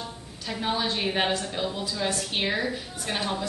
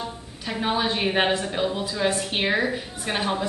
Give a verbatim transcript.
technology that is available to us here is going to help us